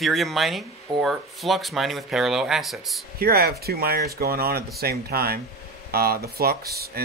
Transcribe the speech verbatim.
Ethereum mining or Flux mining with parallel assets. Here I have two miners going on at the same time, uh, the Flux and